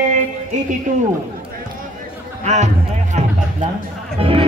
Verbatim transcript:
eighty-two. Ah, ay, apat lang.